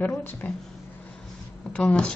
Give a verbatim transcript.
В принципе, это у нас